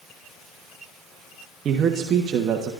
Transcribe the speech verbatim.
He heard speeches at